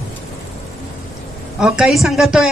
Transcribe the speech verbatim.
और कई संगतों